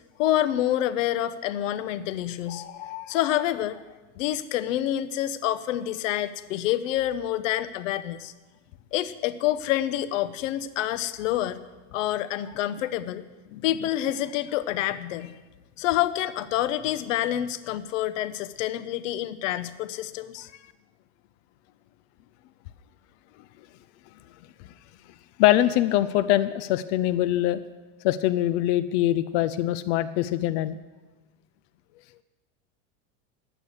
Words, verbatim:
who are more aware of environmental issues. So, however, these conveniences often decides behavior more than awareness. If eco-friendly options are slower or uncomfortable, people hesitate to adapt them. So, how can authorities balance comfort and sustainability in transport systems? Balancing comfort and sustainable sustainability requires you know smart decision and